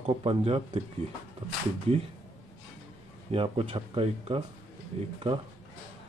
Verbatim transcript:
को पंजा तिक्की, तब तिग्गी, यहाँ आपको छक्का इक्का, इक्का